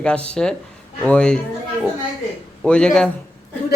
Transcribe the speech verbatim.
আসছে ওই ওই জায়গায়